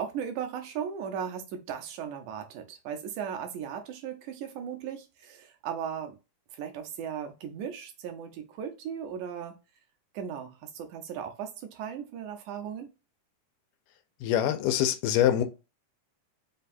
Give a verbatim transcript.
auch 'ne Überraschung oder hast du das schon erwartet? Weil es ist ja asiatische Küche vermutlich, aber vielleicht auch sehr gemischt, sehr Multikulti oder genau, hast du kannst du da auch was zu teilen von den Erfahrungen? Ja, es ist sehr mu